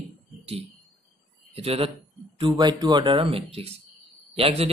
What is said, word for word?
D. It is the two by two order of matrix.